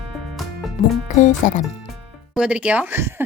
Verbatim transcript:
뭉클 사람 보여드릴게요.